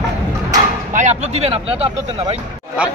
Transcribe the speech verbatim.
ভাই আপলোড দিবেন, আপনারা তো আপলোড দেন না ভাই।